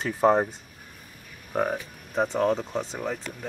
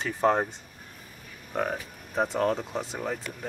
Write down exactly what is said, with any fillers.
T fives, but that's all the cluster lights in there.